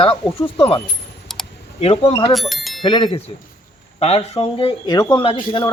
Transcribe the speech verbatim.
যারা অসুস্থ মানুষ এরকমভাবে ফেলে রেখেছে, তার সঙ্গে এরকম না যে সেখানে